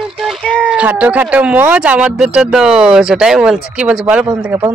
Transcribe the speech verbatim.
খাটো খাটো মোচ আমার দুটো দোষ, ওটাই বলছি। কি বলছো বলো প্রথম থেকে?